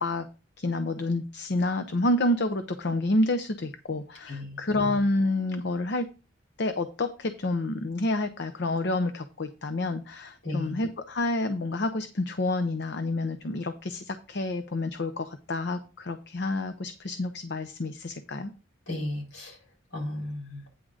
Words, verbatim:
압박이나 뭐 눈치나 좀 환경적으로 또 그런 게 힘들 수도 있고 네. 그런 거를 할 때 어떻게 좀 해야 할까요? 그런 어려움을 겪고 있다면 좀 네. 해 보 할 뭔가 하고 싶은 조언이나 아니면은 좀 "이렇게 시작해 보면 좋을 것 같다." 하 그렇게 하고 싶으신 혹시 말씀이 있으실까요? 네. 어.